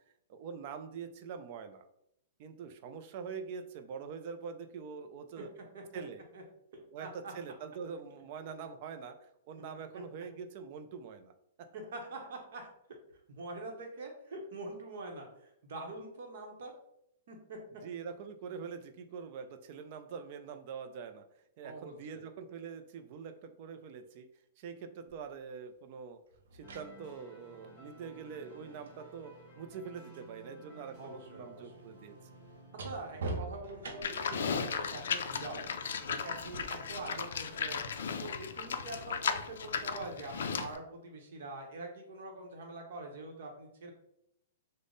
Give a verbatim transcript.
ওর নাম দিয়েছিলাম ময়না। কিন্তু সমস্যা হয়ে গিয়েছে বড় হয়ে যাওয়ার পর দেখি ও ও তো ছেলে। ও একটা ছেলে। তাহলে তো ময়না নাম হয় না। ওর নাম এখন হয়ে গিয়েছে মন্টু ময়না। ময়না থেকে মন্টু ময়না। দারুণ তো নামটা। জি, এরকমই করে ফেলেছি। কি করব? একটা ছেলের নাম তো আর মেয়ের নাম দেওয়া যায় না। এখন দিয়ে অবশ্যই। যখন ফেলেছি, ভুল একটা করে ফেলেছি, সেই ক্ষেত্রে তো আর এ কোন সিদ্ধান্ত ও নিতে গেলে ওই নামটা তো মুছে ফেলে দিতে পারি না। এর জন্য আরেকটা নতুন অবশ্যই, নাম যোগ অবশ্যই। করে দিয়েছি। আচ্ছা একটা কথা বলুন তো যে আপনার পাড়ার প্রতিবেশীরা এরা কি কোন রকম ঝামেলা করে যেহেতু আপনি ছেলে